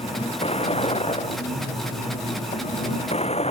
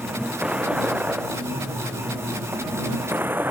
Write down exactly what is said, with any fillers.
(no speech)